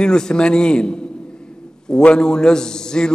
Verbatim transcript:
اثنين وثمانين وننزل